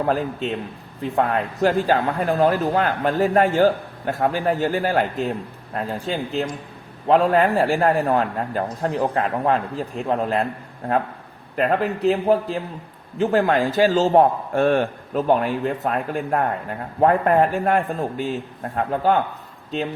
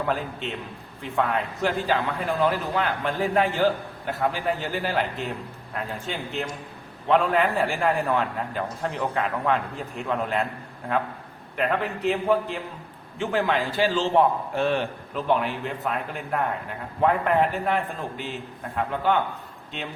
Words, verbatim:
มาเล่นเกมฟรีไฟล์เพื่อที่จะมาให้น้องๆได้ดูว่ามันเล่นได้เยอะนะครับเล่นได้เยอะเล่นได้หลายเกมนะอย่างเช่นเกม Valorant เนี่ยเล่นได้แน่นอนนะเดี๋ยวถ้ามีโอกาสว่างๆเดี๋ยวพี่จะเทส Valorant นะครับแต่ถ้าเป็นเกมพวกเกมยุคใหม่ๆอย่างเช่น Roblox เออ Roblox ในเว็บไซต์ก็เล่นได้นะครับ วาย แปด เล่นได้สนุกดีนะครับแล้วก็เกม